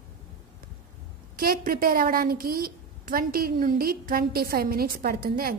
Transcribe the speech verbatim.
Cake prepare అవ్వడానికి twenty నుండి twenty five minutes పడుతుంది.